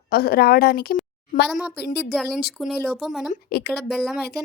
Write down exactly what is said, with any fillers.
ఆహ్, రావడానికి మనం ఆ పిండి జల్లించుకునే లోపు మనం ఇక్కడ బెల్లం అయితే